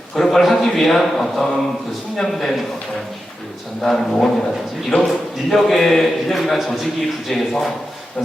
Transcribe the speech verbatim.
그런 걸 하기 위한 어떤 그 숙련된 어떤 그 전담 요원이라든지 이런 인력의 인력이나 조직이 부재해서